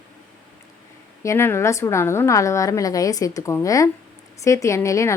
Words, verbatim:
எண்ணெய் நல்லா சூடானதும் நாலு வரமிளகாயை சேர்த்துக்கோங்க. சேர்த்து எண்ணெயிலே